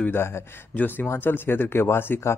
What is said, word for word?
सुविधा है, जो सीमांचल क्षेत्र के वासी का